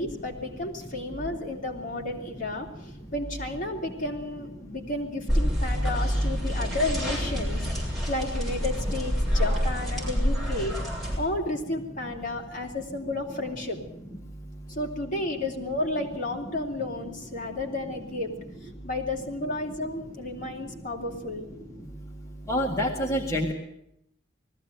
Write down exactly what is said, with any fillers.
but becomes famous in the modern era when China became began gifting pandas to the other nations like United States, Japan, and the U K. All received panda as a symbol of friendship. So today it is more like long-term loans rather than a gift, by the symbolism remains powerful. Oh, that's such a gentle